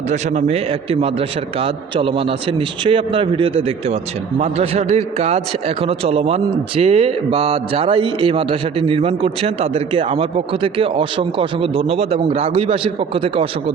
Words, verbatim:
মাদ্রাসা নামে একটি মাদ্রাসার কাজ চলমান আছে, নিশ্চয়ই আপনারা ভিডিওতে দেখতে পাচ্ছেন। মাদ্রাসাটির কাজ এখনো চলমান। যে বা যারাই এই মাদ্রাসাটি নির্মাণ করছেন তাদেরকে আমার পক্ষ থেকে অসংখ্য অসংখ্য ধন্যবাদ এবং রাগুইবাসীর পক্ষ থেকে অসংখ্য